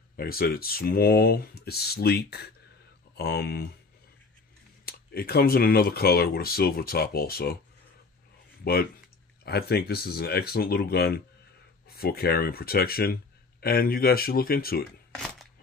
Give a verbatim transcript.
Like I said, it's small, it's sleek. Um, it comes in another color with a silver top also. But I think this is an excellent little gun for carrying protection, and you guys should look into it.